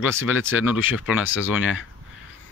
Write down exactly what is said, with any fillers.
Takhle si velice jednoduše v plné sezóně